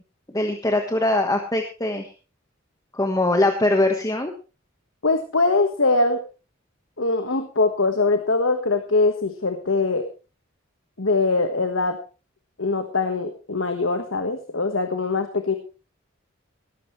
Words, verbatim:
de literatura afecte como la perversión? Pues puede ser un, un poco, sobre todo creo que si gente de edad no tan mayor, ¿sabes? O sea, como más pequeño